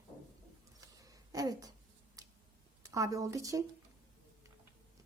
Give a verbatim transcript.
Evet. Abi olduğu için